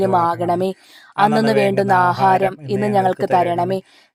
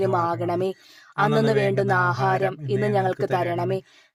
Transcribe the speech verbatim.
ആകണമേ. അന്നു വേണ്ടുന്ന ആഹാരം ഇന്ന് ഞങ്ങൾക്ക് തരണമേ.